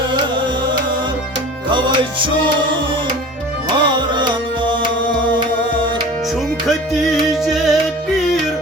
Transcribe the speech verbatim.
Kavay şum haran vay. Şum Hatice